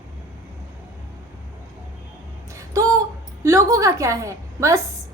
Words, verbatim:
तो लोगों का क्या है, बस